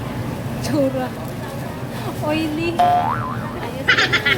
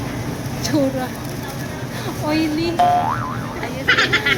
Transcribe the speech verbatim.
Tsura. Oily.